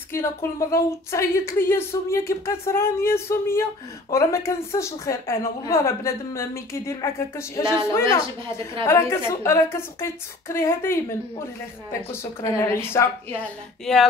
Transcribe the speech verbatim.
مسكينه كل مره وتعيط ليا سميه كيبقى تراني يا سميه وراه ما كنساش الخير انا والله راه بنادم ملي كيدير معاك هكا شي حاجه زوينه واجب هذاك راه راه كتبقاي تفكريها دائما. ولله يخطيك وشكرا عيشه. يلا